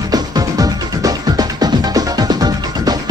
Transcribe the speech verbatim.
(no speech)